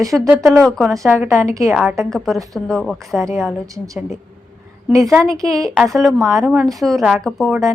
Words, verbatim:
పరిశుద్ధతలో కొనసాగటానికి ఆటంకపరుస్తుందో ఒకసారి ఆలోచించండి. నిజానికి అసలు మారు మనసు రాకపోవడానికి